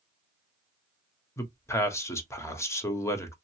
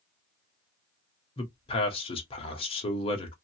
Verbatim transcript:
The past is past, so let it